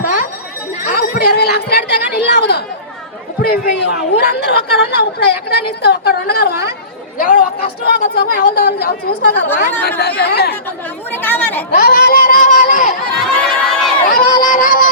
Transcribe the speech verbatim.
ఇప్పుడు ఇరవై లక్షలు పెడితే కానీ ఇల్లు అవ్వదు. ఇప్పుడు ఊరందరూ ఒక్కడున్నా ఇప్పుడు ఎక్కడైనా ఇస్తే ఒక్కడు ఉండగలమా? ఎవరు ఒక కష్టం ఒక సుఖం ఎవరితో ఎవరు చూసుకోగలమా? రావాలి రావాలి రావాలి రావాలి.